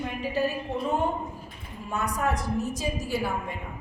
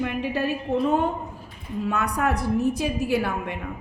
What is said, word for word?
Mandatory কোনো massage নিচের দিকে নামবে না।